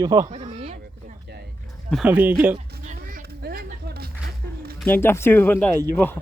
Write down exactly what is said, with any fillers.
อยู่พ่อมาพี่เก็บยังจำชื่อคนได้อยู่พ่อ